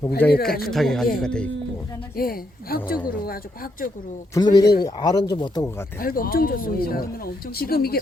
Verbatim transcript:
굉장히 깨끗하게 관리가 돼 있고. 예, 과학적으로 어. 아주 과학적으로. 블루베리 알은 좀 어떤 것 같아요? 알도 엄청 좋습니다. 어. 지금 이게